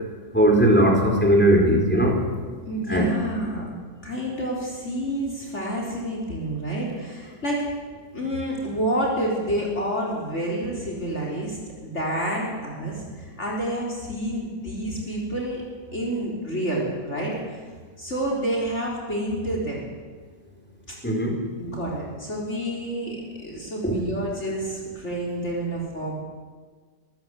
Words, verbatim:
holds a lots of similarities, you know. And Yeah, kind of seems fascinating, right? Like, mm, what if they are very civilized than us and they have seen these people in real, right? So they have painted them. mhm. Got it. So we, so we are just praying them in a form.